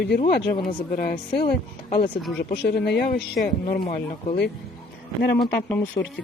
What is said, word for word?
Відірву, адже вона забирає сили, але це дуже поширене явище, нормально, коли на ремонтантному сорті